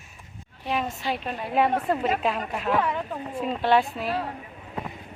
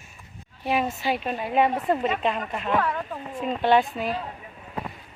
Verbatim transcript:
yang side on ala basta beri kaham kaham sin kelas nih